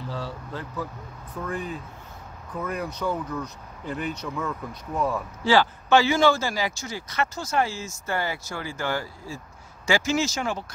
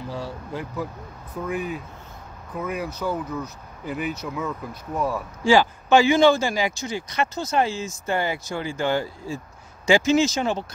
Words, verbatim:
And, uh, they put three Korean soldiers in each American squad. Yeah, but you know that actually Katusa is the actually the it, definition of